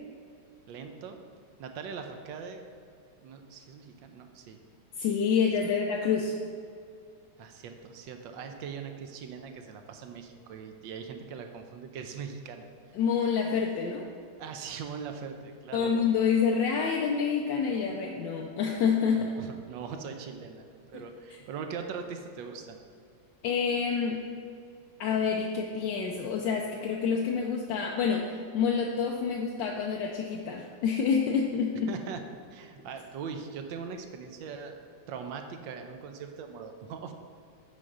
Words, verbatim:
lento. Natalia Lafourcade, no, ¿sí es mexicana? No, sí. Sí, ella es de Veracruz. Ah, cierto, cierto. Ah, es que hay una actriz chilena que se la pasa en México y, y hay gente que la confunde que es mexicana. Mon Laferte, ¿no? Ah, sí, Mon Laferte, Todo el claro. mundo dice, re, ay, eres mexicana y ella, re, no. No, soy chilena. Pero, pero ¿qué otro artista te gusta? Em, a ver, ¿y qué pienso? O sea, es que creo que los que me gusta, bueno, Molotov me gustaba cuando era chiquita. Ah, uy, yo tengo una experiencia traumática en un concierto de Molotov.